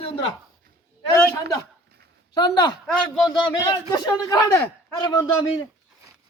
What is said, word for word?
বন্ধুরা এই ঠান্ডা ঠান্ডা এই বন্ধু আমি দুশো টাকা আরে বন্ধু আমি